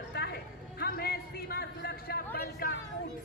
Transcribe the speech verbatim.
है। हम है सीमा सुरक्षा बल का ऊँट।